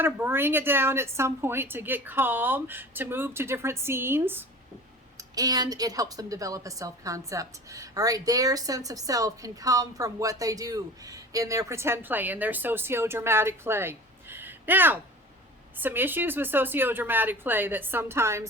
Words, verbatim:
to bring it down at some point to get calm, to move to different scenes. And it helps them develop a self-concept. All right, their sense of self can come from what they do in their pretend play, in their socio-dramatic play. Now, some issues with socio-dramatic play that sometimes